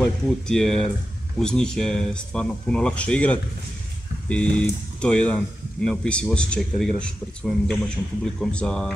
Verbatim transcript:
ovaj put jer uz njih je stvarno puno lakše igrati i to je jedan neopisiv osjećaj kad igraš pred svojim domaćom publikom za